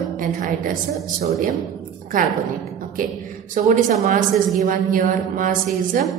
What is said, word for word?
anhydrous sodium carbonate. Okay, so what is the mass is given here? Mass is uh,